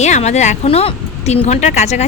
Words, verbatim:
আমাদের এখনও তিন ঘন্টার কাছাকাছি